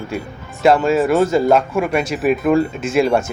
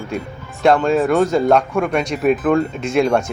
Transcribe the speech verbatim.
त्यामुळे रोज लाखो रुपयांचे पेट्रोल डिझेल वाचेल.